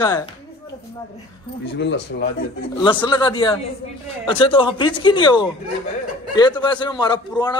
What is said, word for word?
इसमें लहसुन लगा दिया लहसुन लगा दिया। अच्छा तो हम फ्रिज की नहीं है वो, ये तो वैसे हमारा पुराना